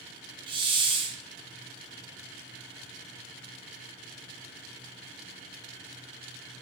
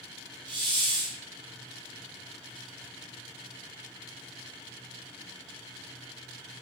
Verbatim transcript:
(no speech)